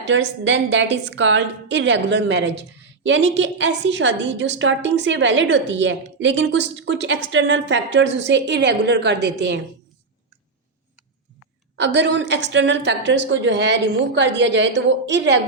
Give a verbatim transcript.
Factors then that is called irregular marriage. यानी कि ऐसी शादी जो स्टार्टिंग से वैलिड होती है लेकिन कुछ कुछ एक्सटर्नल फैक्टर्स उसे इरेगुलर कर देते हैं। अगर उन एक्सटर्नल फैक्टर्स को जो है रिमूव कर दिया जाए तो वो इरेगुलर